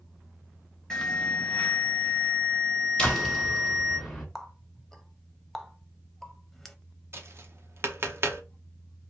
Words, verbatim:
(no speech)